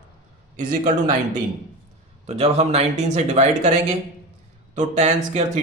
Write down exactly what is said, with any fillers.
Is equal to nineteen. तो जब हम नाइनटीन से डिवाइड करेंगे तो टेन स्क्वायर